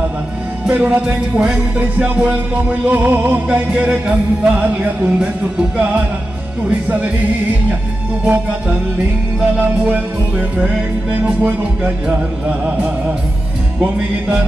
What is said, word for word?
pero una te encuentra y se ha vuelto muy loca y quiere cantarle a tu dentro tu cara, tu risa de niña, tu boca tan linda la han vuelto demente, no puedo callarla. Con mi guitarra